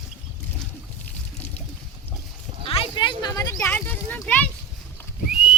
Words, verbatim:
Hi friends, మా mother dance చేస్తున్నాం friends.